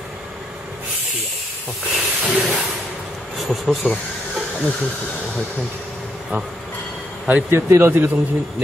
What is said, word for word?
哎呀，好渴，手手死了，那手死了，我还看啊，还跌跌到这个中间。